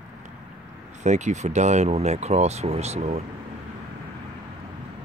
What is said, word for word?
Thank you for dying on that cross for us, Lord.